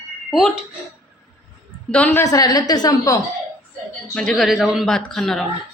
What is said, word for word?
उठ, दोन घास राहिले ते संपव म्हणजे घरी जाऊन भात खाणार आहोत.